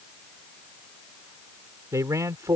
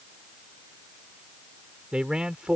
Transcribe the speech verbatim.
They ran forward.